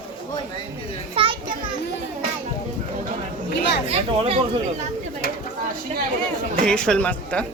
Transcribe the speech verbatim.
এই শোল মাছটা